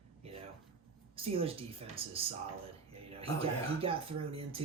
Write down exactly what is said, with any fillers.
You know, Steelers defense is solid. You know, he oh, got yeah. he got thrown into